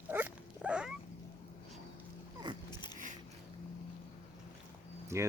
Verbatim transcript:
Yan.